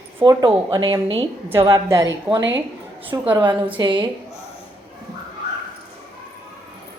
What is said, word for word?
Photo અને એમની જવાબદારી. કોને શું કરવાનું છે?